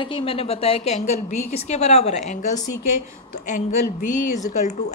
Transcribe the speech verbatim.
कि मैंने बताया कि एंगल बी किसके बराबर है, एंगल सी के, तो angle B is equal to